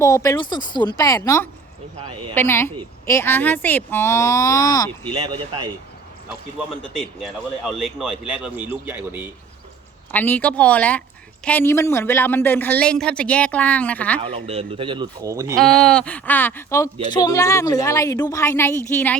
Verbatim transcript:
Pro เป็นรู้สึกศูนย์แปดเนาะไม่ใช่ เป็นไง เอ อาร์ ห้าสิบ อ๋อทีแรกก็จะใส่เราคิดว่ามันจะติดไงเราก็เลยเอาเล็กหน่อยทีแรกเรามีลูกใหญ่กว่านี้อันนี้ก็พอแล้วแค่นี้มันเหมือนเวลามันเดินคันเร่งแทบจะแยกล่างนะคะเราลองเดินดูถ้าจะหลุดโค้งบางทีเอออ่ะเราช่วงล่างหรืออะไรเดี๋ยวดูภายในอีกทีนะ